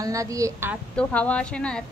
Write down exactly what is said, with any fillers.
জানলা দিয়ে এত হাওয়া আসে না।